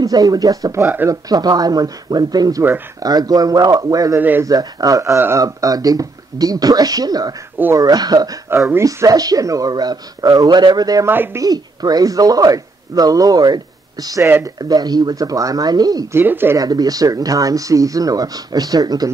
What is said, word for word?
say you would just supply, supply when when things were are going well, whether there's a, a, a, a de depression or or a, a recession or, a, or whatever there might be. Praise the Lord. The Lord said that he would supply my needs. He didn't say it had to be a certain time, season, or a certain condition.